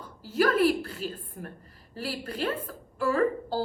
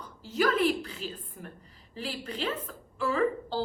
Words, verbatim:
Il y a les prismes. Les prismes, eux, ont